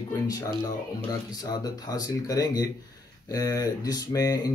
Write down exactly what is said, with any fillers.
को इंशाअल्लाह उम्रा की सआदत हासिल करेंगे, जिसमें